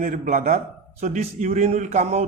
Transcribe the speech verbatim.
bladder, so this urine will come out